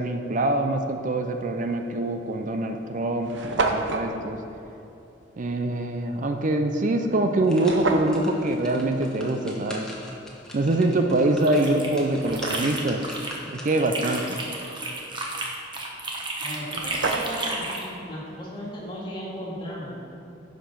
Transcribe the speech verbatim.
vinculado más con todo ese problema que hubo con Donald Trump, estos. Eh, aunque en sí es como que un grupo, como un grupo que realmente te gusta, ¿sabes? No sé si en tu país hay grupos de coleccionistas, es que hay bastante.